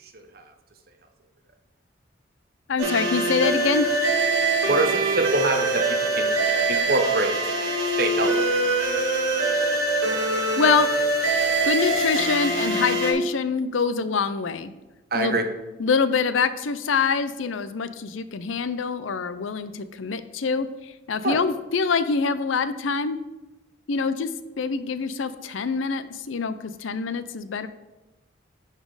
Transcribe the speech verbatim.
should have to stay healthy every day? I'm sorry, can you say that again? What are some simple habits that people can incorporate to stay healthy? Well, good nutrition and hydration goes a long way. I agree. A little bit of exercise, you know, as much as you can handle or are willing to commit to. Now, if you don't feel like you have a lot of time, you know, just maybe give yourself ten minutes, you know, because ten minutes is better